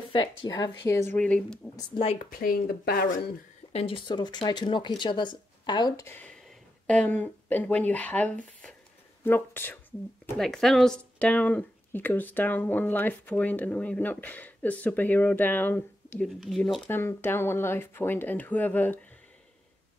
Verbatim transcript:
effect you have here is really like playing the Baron, and you sort of try to knock each other out. Um, and when you have knocked, like Thanos down, he goes down one life point, and when you've knocked a superhero down, you you knock them down one life point, and whoever